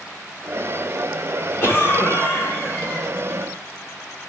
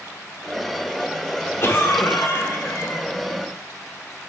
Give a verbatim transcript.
(no speech)